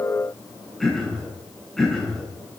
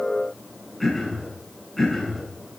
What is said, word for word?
(no speech)